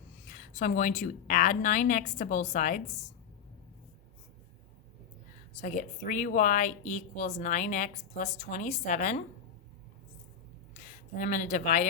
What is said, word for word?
So I'm going to add nine x to both sides. So I get three y equals nine x plus twenty-seven. Then I'm going to divide